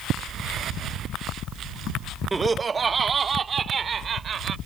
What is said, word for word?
(no speech)